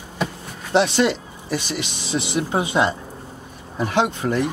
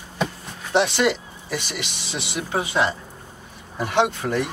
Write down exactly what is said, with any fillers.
That's it. It's, it's as simple as that. And hopefully